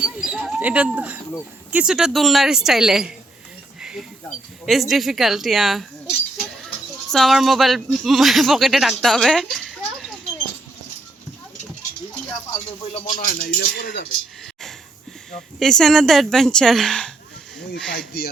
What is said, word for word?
এটা কিছুটা দুলনার স্টাইলে ইটস ডিফিকাল্ট ইয়া সো আমার মোবাইল পকেটে রাখতে হবে It's another adventure.